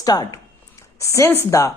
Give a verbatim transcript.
Start. Since the